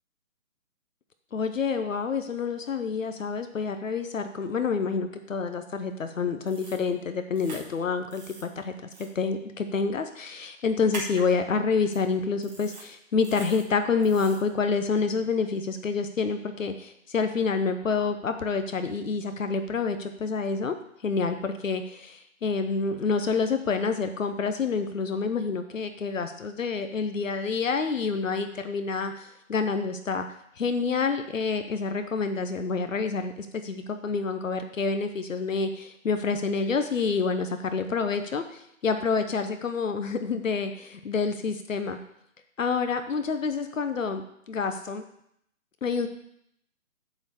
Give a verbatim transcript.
Oye, wow, eso no lo sabía, ¿sabes? Voy a revisar, con- bueno, me imagino que todas las tarjetas son, son diferentes dependiendo de tu banco, el tipo de tarjetas que, ten- que tengas. Entonces sí, voy a, a revisar incluso pues mi tarjeta con mi banco y cuáles son esos beneficios que ellos tienen, porque si al final me puedo aprovechar y, y sacarle provecho pues a eso, genial, porque em, no solo se pueden hacer compras, sino incluso me imagino que, que gastos del día a día y uno ahí termina ganando. Está genial eh, esa recomendación. Voy a revisar en específico con mi banco a ver qué beneficios me, me ofrecen ellos y bueno, sacarle provecho y aprovecharse como de, del sistema. Ahora, muchas veces cuando gasto, hay